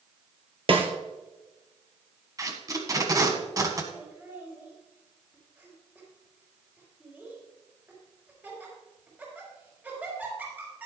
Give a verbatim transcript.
(no speech)